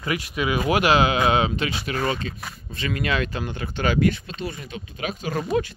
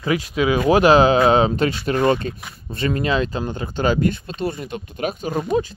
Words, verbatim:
три-чотири года, три-чотири роки вже міняють там на трактора більш потужні, тобто трактор робочий,